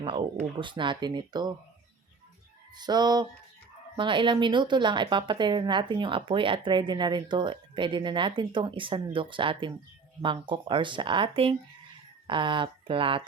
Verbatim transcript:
mauubos natin ito. So, mga ilang minuto lang ay papatay na natin yung apoy at ready na rin to. Pwede na natin tong isandok sa ating mangkok or sa ating uh, plato.